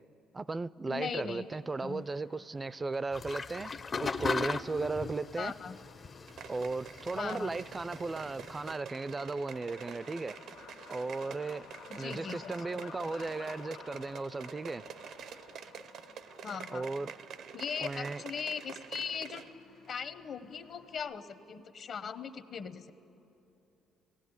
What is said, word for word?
अपन light नहीं रख नहीं। लेते हैं थोड़ा बहुत, जैसे कुछ स्नैक्स वगैरह रख लेते हैं, कुछ कोल्ड ड्रिंक्स वगैरह रख लेते हाँ हैं। हाँ और थोड़ा हाँ मोटा हाँ। लाइट खाना फुला खाना रखेंगे, ज़्यादा वो नहीं रखेंगे, ठीक है। और जी म्यूजिक जी। सिस्टम भी उनका हो जाएगा, एडजस्ट कर देंगे वो सब, ठीक है। हाँ हाँ। और ये उन्हें एक्चुअली इसकी ये जो टाइम होगी वो क्या हो सकती है, मतलब शाम में कितने बजे से?